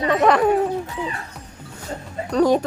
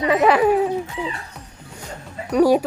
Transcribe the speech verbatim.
นะคะมี